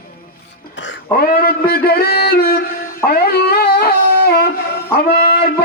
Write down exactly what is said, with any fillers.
ও রব্বি করিম, আল্লাহ আমার